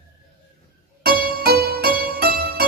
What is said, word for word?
(no speech)